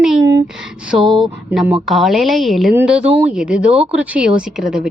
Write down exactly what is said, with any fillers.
Morning. So நம்ம காலையில் எழுந்ததும் எதுதோ குறித்து யோசிக்கிறத விட்டு